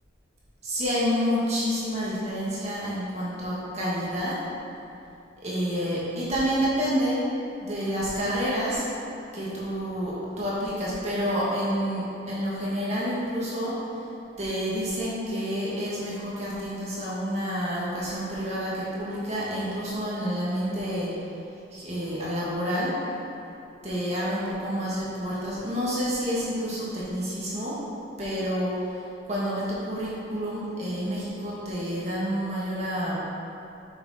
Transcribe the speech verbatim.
Sí hay muchísima diferencia en cuanto a calidad, eh, y también depende de las carreras que tú, tú aplicas, pero en, en lo general incluso te dicen que es mejor que atiendas a una educación privada que pública, e incluso en el ambiente eh, laboral te abre un poco más de puertas. No sé si es incluso tecnicismo, pero cuando ves tu currículum, eh, en México te dan mayor